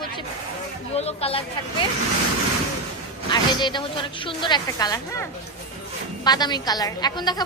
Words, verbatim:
হচ্ছে yellow colour থাকবে, আর এই যে এটা হচ্ছে অনেক সুন্দর একটা কালার, হ্যাঁ বাদামি কালার। এখন দেখা